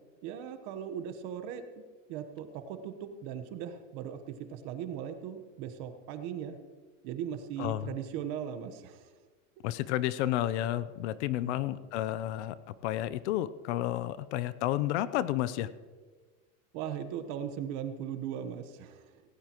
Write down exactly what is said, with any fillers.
Ya kalau udah sore, ya toko tutup dan sudah baru aktivitas lagi mulai tuh besok paginya. Jadi masih Oh. tradisional lah, Mas. Masih tradisional ya, berarti memang, eee, apa ya, itu kalau apa ya, tahun berapa tuh Mas ya? Wah itu tahun sembilan puluh dua Mas.